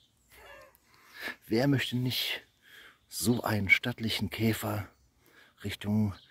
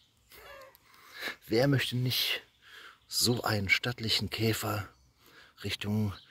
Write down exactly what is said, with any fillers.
Wer möchte nicht so einen stattlichen Käfer Richtung